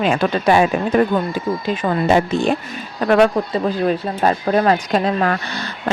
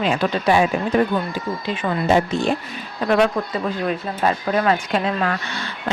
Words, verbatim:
এতটা টায়ার্ড আমি, তবে ঘুম থেকে উঠে সন্ধ্যা দিয়ে তারপর আবার পড়তে বসে রয়েছিলাম। তারপরে মাঝখানে মা